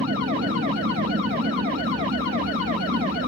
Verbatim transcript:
(no speech)